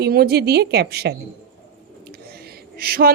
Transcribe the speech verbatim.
Emoji দিয়ে ক্যাপশনে।